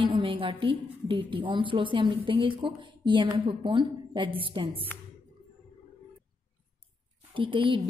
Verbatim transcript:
Omega T D T. Ohm's law से हम लिख देंगे इसको E M F upon resistance. ठीक है, ये